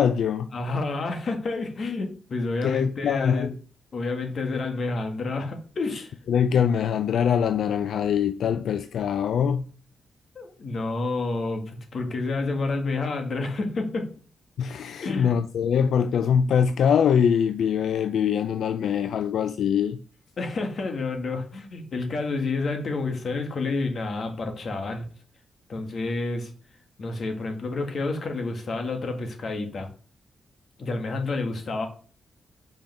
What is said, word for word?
yo. Ajá. Pues ¿Qué obviamente, tal? obviamente será Alejandra. De que Alejandra era la naranjadita, el pescado. No, ¿por qué se va a llamar Alejandra? No sé, porque es un pescado y vive, vivía en una almeja, algo así. No, no. El caso sí, esa gente como que está en el colegio y nada, parchaban. Entonces, no sé, por ejemplo, creo que a Oscar le gustaba la otra pescadita y a Alejandra le gustaba